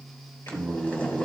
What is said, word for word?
(no speech)